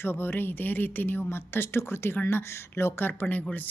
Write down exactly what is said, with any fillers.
ಶೋಭ ಅವರೇ, ಇದೇ ರೀತಿ ನೀವು ಮತ್ತಷ್ಟು ಕೃತಿಗಳನ್ನ ಲೋಕಾರ್ಪಣೆಗೊಳಿಸಿ